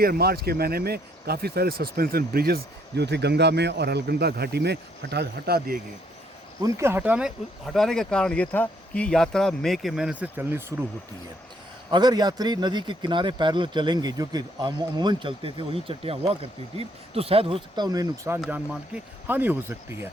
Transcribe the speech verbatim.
मार्च के महीने में काफ़ी सारे सस्पेंशन ब्रिजेस जो थे गंगा में और अलकनंदा घाटी में हटा हटा दिए गए। उनके हटाने हटाने का कारण ये था कि यात्रा मई के महीने से चलनी शुरू होती है। अगर यात्री नदी के किनारे पैरेलल चलेंगे, जो कि अमूमन चलते थे, वहीं चट्टियाँ हुआ करती थी, तो शायद हो सकता है उन्हें नुकसान जान माल की हानि हो सकती है।